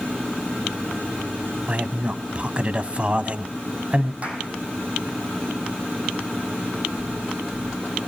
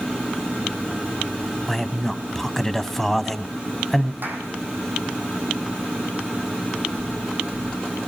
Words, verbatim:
I have not pocketed a farthing, and